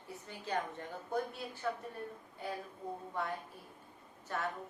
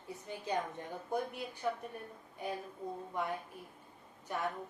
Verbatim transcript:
इसमें क्या हो जाएगा, कोई भी एक शब्द ले लो, एल ओ वाई ए, चार हो